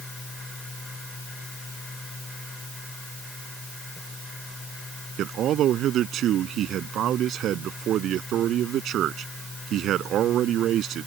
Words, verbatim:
Yet although hitherto he had bowed his head before the authority of the church, he had already raised it